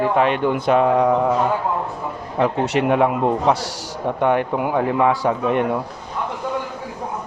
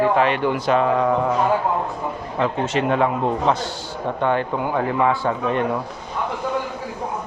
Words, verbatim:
Hindi tayo doon sa Alcusin na lang bukas. At uh, itong alimasag, ayan o.